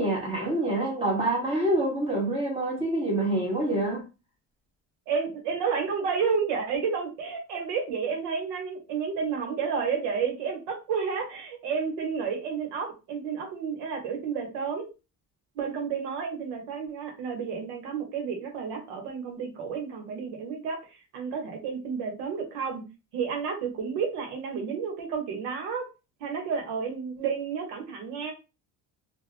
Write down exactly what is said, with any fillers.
Nhà hẳn nhà nó đòi ba má luôn cũng được nữa em ơi, chứ cái gì mà hèn quá vậy. Em em nói thẳng công ty không chị, cái xong em biết vậy em thấy nó em nhắn tin mà không trả lời đó chị, cái em tức quá, em xin nghỉ, em xin off, em xin off là biểu xin về sớm. Bên công ty mới em xin về sớm á, rồi bây giờ em đang có một cái việc rất là gấp ở bên công ty cũ, em cần phải đi giải quyết gấp, anh có thể cho em xin về sớm được không? Thì anh đó kiểu cũng biết là em đang bị dính vô cái câu chuyện đó, anh nó kêu là ờ em đi nhớ cẩn thận nha.